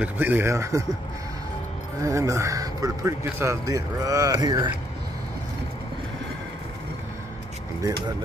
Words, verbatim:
completely out. And uh, put a pretty good sized dent right here. A dent right there.